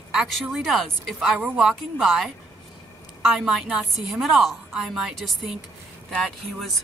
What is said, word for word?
actually does. If I were walking by, I might not see him at all. I might just think that he was